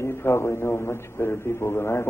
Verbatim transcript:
You probably know much better people than I do.